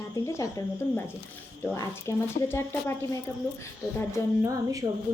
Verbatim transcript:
তিনটে চারটার মতন বাজে। তো আজকে আমার ছিল চারটা পার্টি মেকআপ লুক, তো তার জন্য আমি সবগুলো